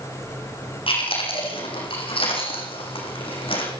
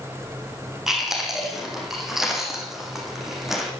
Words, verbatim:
(no speech)